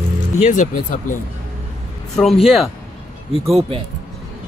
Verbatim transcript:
Here's a better plan. From here, we go back.